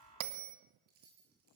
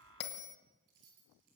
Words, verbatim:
(no speech)